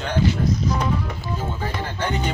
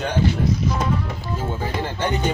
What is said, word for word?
yawa bai ina